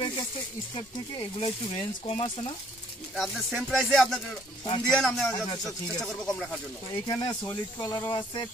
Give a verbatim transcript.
Step থেকে এগুলো একটু রেঞ্জ কম আছে না? আপনার সেম প্রাইসে আপনাদের ফোন দিয়েন, আমরা চেষ্টা করব কম রাখার জন্য। তো এখানে সলিড কলারও আছে,